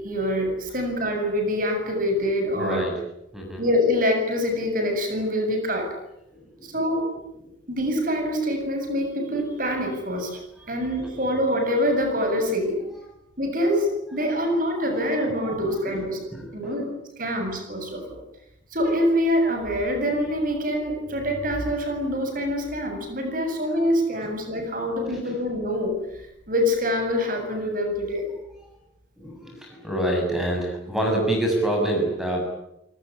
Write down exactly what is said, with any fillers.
your SIM card will be deactivated or Right. Mm-hmm. your electricity connection will be cut. So these kind of statements make people panic first and follow whatever the caller say because they are not aware about those kind of you know scams first of all. So if we are aware, then only we can protect ourselves from those kind of scams. But there are so many scams, like how the people will know which scam will happen to them today. Right. And one of the biggest problem that